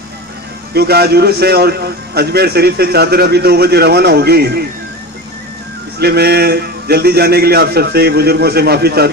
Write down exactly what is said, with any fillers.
क्योंकि आज उर्स है और अजमेर शरीफ से चादर अभी दो बजे रवाना होगी, इसलिए मैं जल्दी जाने के लिए आप सबसे बुजुर्गों से माफी चाहता हूँ।